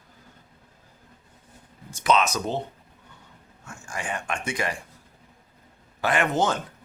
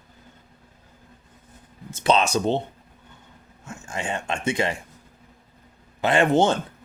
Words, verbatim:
It's possible. I I, have, I think I I have one.